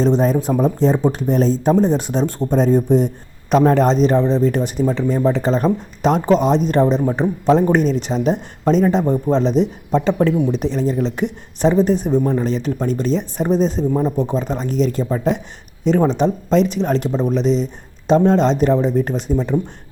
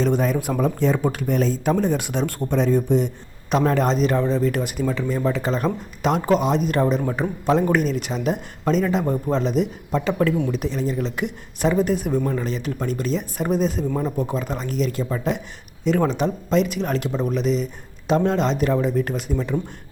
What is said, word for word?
எழுபதாயிரம் சம்பளம், ஏர்போர்ட்டில் வேலை. தமிழக அரசு தரும் சூப்பர் அறிவிப்பு. தமிழ்நாடு ஆதி திராவிடர் வீட்டு வசதி மற்றும் மேம்பாட்டுக் கழகம் தாட்கோ ஆதி திராவிடர் மற்றும் பழங்குடியினரை சார்ந்த பன்னிரெண்டாம் வகுப்பு அல்லது பட்டப்படிப்பு முடித்த இளைஞர்களுக்கு சர்வதேச விமான நிலையத்தில் பணிபுரிய சர்வதேச விமான போக்குவரத்தால் அங்கீகரிக்கப்பட்ட நிறுவனத்தால் பயிற்சிகள் அளிக்கப்பட உள்ளது. தமிழ்நாடு ஆதி திராவிடர் வீட்டு வசதி மற்றும்